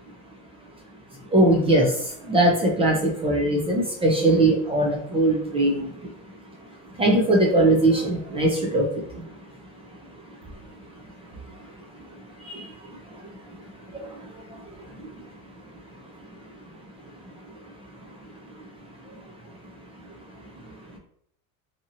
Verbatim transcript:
Oh, yes, that's a classic for a reason, especially on a cold, rainy day. Thank you for the conversation. Nice to talk with you.